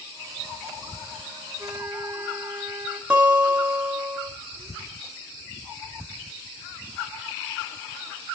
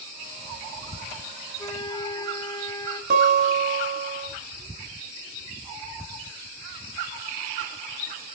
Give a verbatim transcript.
(no speech)